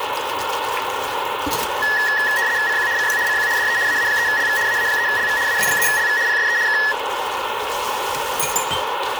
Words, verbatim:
(no speech)